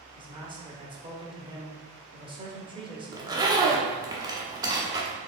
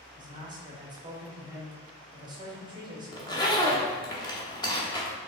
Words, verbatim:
His master had spoken to him of a certain treatise